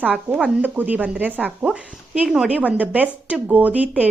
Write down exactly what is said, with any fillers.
ಸಾಕು, ಒಂದು ಕುದಿ ಬಂದರೆ ಸಾಕು. ಈಗ ನೋಡಿ ಒಂದು ಬೆಸ್ಟ್ ಗೋಧಿ